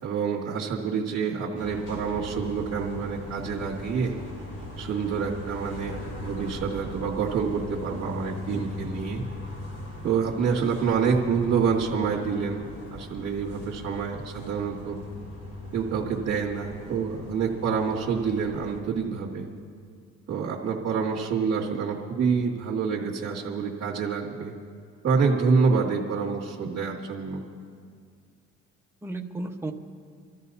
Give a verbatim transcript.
এবং আশা করি যে আপনার এই পরামর্শগুলোকে আমি মানে কাজে লাগিয়ে সুন্দর একটা মানে ভবিষ্যৎ হয়তোবা গঠন করতে পারবো আমার এই টিমকে নিয়ে। তো আপনি আসলে আপনি অনেক মূল্যবান সময় দিলেন। আসলে এইভাবে সময় সাধারণত কেউ কাউকে দেয় না। তো অনেক পরামর্শ দিলেন আন্তরিকভাবে। তো আপনার পরামর্শগুলো আসলে আমার খুবই ভালো লেগেছে। আশা করি কাজে লাগবে। তো অনেক ধন্যবাদ এই পরামর্শ দেওয়ার জন্য। আসলে কোনো সম